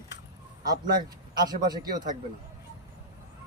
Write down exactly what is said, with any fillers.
আপনার আশেপাশে কেউ থাকবে না।